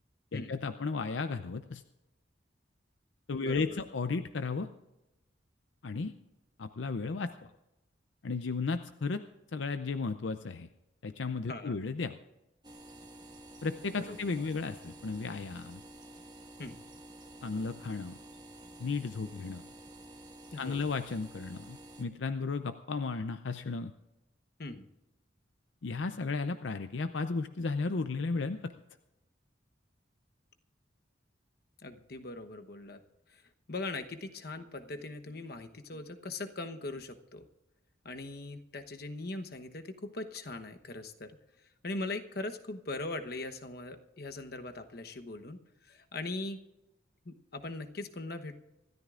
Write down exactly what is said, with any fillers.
हं. त्याच्यात आपण वाया घालवत असतो. तर बरोबर. वेळेचं ऑडिट करावं आणि आपला वेळ वाचवावा आणि जीवनात खरंच सगळ्यात जे महत्त्वाचं आहे, त्याच्यामध्ये हां, तो हां. वेळ द्यावा. प्रत्येकाचं ते बरोबर. वेगवेगळं असेल, पण व्यायाम, हं. चांगलं खाणं, नीट झोप घेणं, हो. चांगलं वाचन करणं, मित्रांबरोबर गप्पा मारणं, हसणं, हं. ह्या सगळ्याला प्रायोरिटी. ह्या पाच गोष्टी झाल्यावर उरलेल्या वेळात बाकीचं. अगदी बरोबर बोललात. बघा ना, किती छान पद्धतीने तुम्ही माहितीचं ओझं कसं कम करू शकतो आणि त्याचे जे नियम सांगितले ते खूपच छान आहे खरंच तर. आणि मला एक खरंच खूप बरं वाटलं या संवा या संदर्भात आपल्याशी बोलून आणि आपण नक्कीच पुन्हा भेट